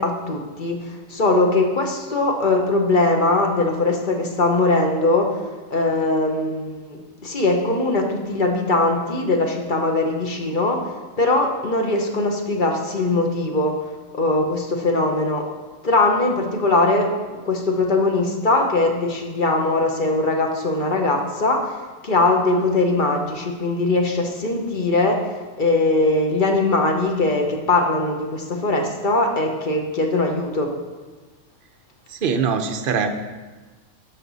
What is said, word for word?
a tutti, solo che questo eh, problema della foresta che sta morendo ehm, sì, è comune a tutti gli abitanti della città magari vicino, però non riescono a spiegarsi il motivo, eh, questo fenomeno, tranne in particolare questo protagonista, che decidiamo ora se è un ragazzo o una ragazza, che ha dei poteri magici, quindi riesce a sentire eh, gli animali che, che parlano di questa foresta e che chiedono aiuto. Sì, no, ci starebbe.